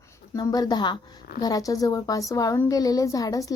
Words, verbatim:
number दहा, घराच्या जवळपास वाळून गेलेले झाड असले